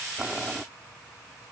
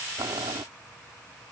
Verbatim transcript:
(no speech)